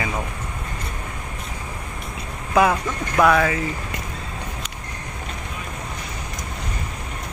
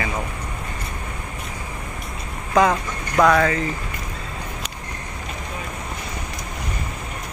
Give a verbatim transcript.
channel. Bye bye.